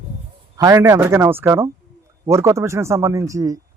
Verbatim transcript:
Hi అండి, అందరికీ నమస్కారం. వరి కోత మిషన్కి సంబంధించి